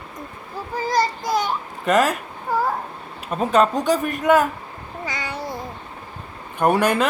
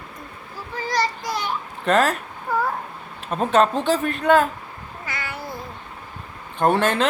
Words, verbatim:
काय? आपण कापू का फिशला? नाही, खाऊ नाही ना.